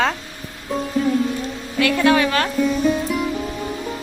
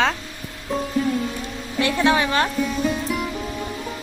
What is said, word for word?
রেখে দাও এবার।